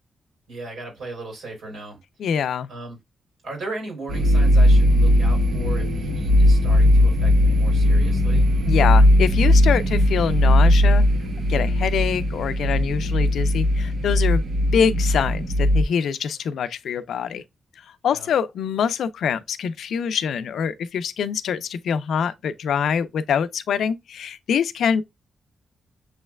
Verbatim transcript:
Yeah, I gotta play a little safer now. Yeah. Um, are there any warning signs I should look out for if the heat is starting to affect me more seriously? Yeah. If you start to feel nausea, get a headache, or get unusually dizzy, those are big signs that the heat is just too much for your body. Yeah. Also, muscle cramps, confusion, or if your skin starts to feel hot but dry without sweating, these can